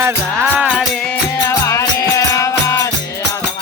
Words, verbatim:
રે વારે વારે